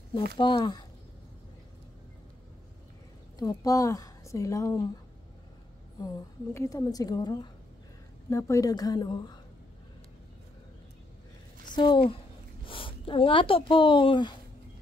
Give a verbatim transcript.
Napa. Ito pa sa ilawom. Oh, makita man siguro. Napay daghan oh. So, ang ato pong